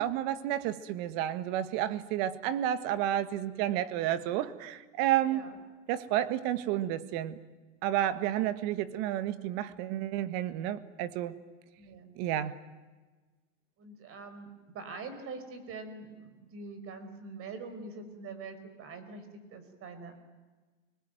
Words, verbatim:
auch mal was Nettes zu mir sagen, so was wie: „Ach, ich sehe das anders, aber Sie sind ja nett“ oder so. Ähm, Ja. das freut mich dann schon 'n bisschen. Aber wir haben natürlich jetzt immer noch nicht die Macht in den Händen, ne? Also, Ja. ja. Und, ähm, beeinträchtigt denn die ganzen Meldungen, die es jetzt in der Welt gibt beeinträchtigt das deine